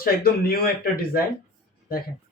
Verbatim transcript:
একদম নিউ একটা ডিজাইন দেখেন।